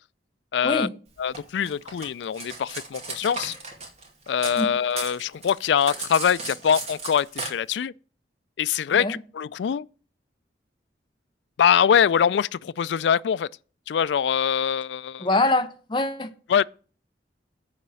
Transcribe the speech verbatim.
Heu Oui. heu, donc lui, notre coup, il en est parfaitement conscience. Mmh. Heu, je comprends qu'il y a un travail qui a pas encore été fait là-dessus et c'est vrai que Ouais. pour le coup bah, ouais, ou alors moi je te propose de venir avec moi, en fait. Tu vois genre, heu Voilà, ouais. ouais.